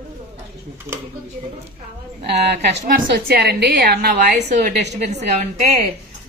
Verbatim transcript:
Customers వచ్చారండి. ఏమన్నా voice disturbance గా ఉంటే